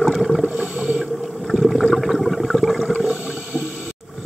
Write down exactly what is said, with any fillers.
(no speech)